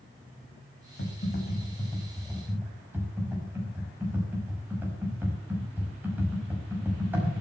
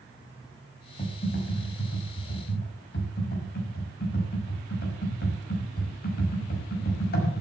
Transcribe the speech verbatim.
(no speech)